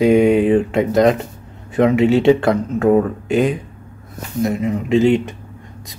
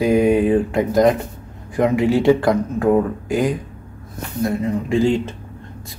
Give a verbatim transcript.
say you type that. If you want to delete it, control A, and then you know delete.